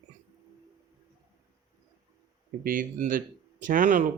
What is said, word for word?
இப்போ இந்த சேனல்